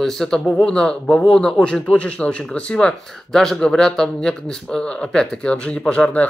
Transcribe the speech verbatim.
То есть это бавовна, бавовна очень точечно, очень красиво. Даже говорят, там, опять-таки, там же не пожарная